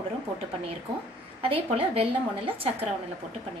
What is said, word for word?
பவுடரும் போட்டு பண்ணியிருக்கோம். அதே போல் வெல்லம் ஒன்றில் சக்கரை ஒன்றில் போட்டு பண்ணியிருக்கோம்.